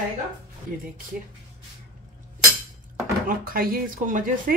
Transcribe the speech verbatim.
आएगा। ये देखिए, आप खाइए इसको मजे से।